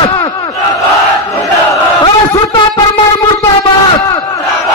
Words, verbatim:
अरे सुल्तान